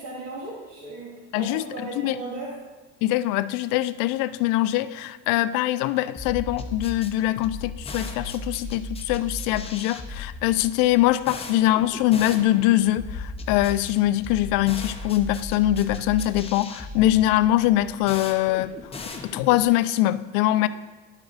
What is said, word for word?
T'as juste à tout, mé- Exactement, t'as juste, t'as juste- t'as juste à tout mélanger. Euh, par exemple, bah, ça dépend de, de la quantité que tu souhaites faire, surtout si tu es toute seule ou si tu es à plusieurs. Euh, si t'es, moi, je pars généralement sur une base de deux œufs. Euh, si je me dis que je vais faire une quiche pour une personne ou deux personnes, ça dépend. Mais généralement, je vais mettre euh, trois œufs maximum. Vraiment max.